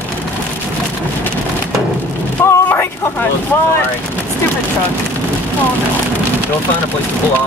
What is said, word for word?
Oh my god, Oops, what? Sorry. Stupid truck. Oh no. Go find a place to pull off.